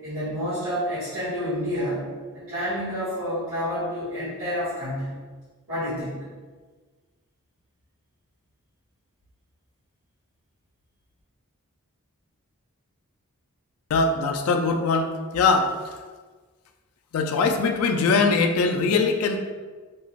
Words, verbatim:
in that most of extent to India, the climbing of uh, cloud to entire of country. What do you think? Yeah, that's the good one. Yeah, the choice between Jio and Airtel really can